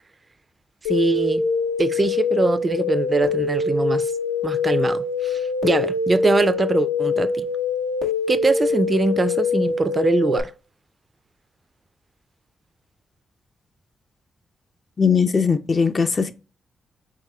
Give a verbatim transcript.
Sí, exige, pero tiene que aprender a tener el ritmo más, más calmado. Ya, a ver, yo te hago la otra pregunta a ti. ¿Qué te hace sentir en casa sin importar el lugar? Y me hace sentir en casa.